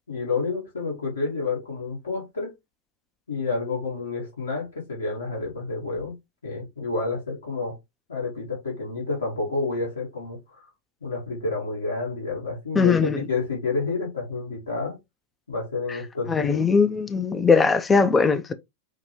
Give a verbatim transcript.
Y lo único que se me ocurrió es llevar como un postre y algo como un snack que serían las arepas de huevo, que igual hacer como arepitas pequeñitas, tampoco voy a hacer como una fritera muy grande y algo así. Entonces, si quieres, si quieres ir, estás invitada. Va a ser en estos días. Ay, gracias. Bueno, entonces